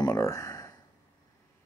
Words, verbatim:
diameter.